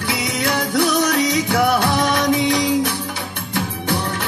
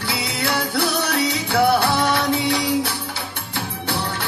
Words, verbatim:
अधूरी कहानी